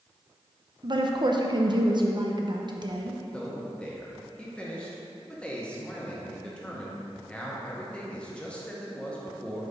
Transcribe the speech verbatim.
But of course, you can do as you like about today. So there, he finished with a smiling, determined, now everything is just as it was before.